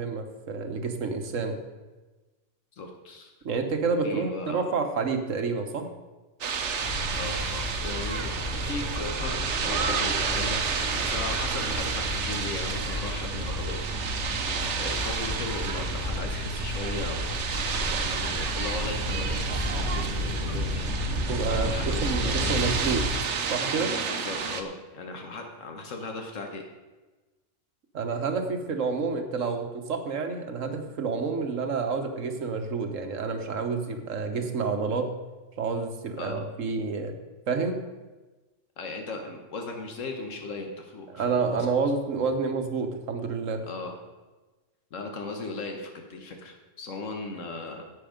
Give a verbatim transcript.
مهمة في لجسم الإنسان. بالظبط. يعني أنت كده في بتروح بقى ترفع حديد تقريبا، صح؟ اه يعني في فرق طبعا بين الحاجات، بس على حسب انت بتلعب تمرين ايه. انا مثلا بلعب تمرين عضلات، فهو ممكن لو انت حد عايز يخس شوية او اللي هو ده ممكن يرفع جسمه كله. تبقى جسم جسم مظبوط، صح كده؟ بالظبط اه، يعني ح- ح- على حسب الهدف بتاعك ايه. أنا هدفي في العموم، أنت لو تنصحني يعني، أنا هدفي في العموم اللي أنا عاوز أبقى جسمي مشدود. يعني أنا مش عاوز يبقى جسم عضلات، مش عاوز يبقى اه في، فاهم؟ يعني انت وزنك مش زايد ومش قليل، انت في في أنا أنا الوسط. وزن وزني مظبوط الحمد لله. اه لا انا كان وزني قليل فكانت دي الفكرة، بس عموما